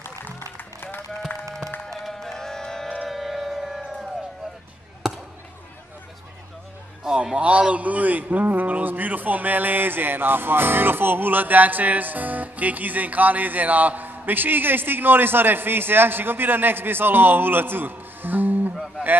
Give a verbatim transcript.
Oh, mahalo nui for those beautiful meles and uh, for our beautiful hula dancers, keikis and kanes, and uh, make sure you guys take notice of that face, yeah? She's gonna be the next Miss Aloha Hula too. And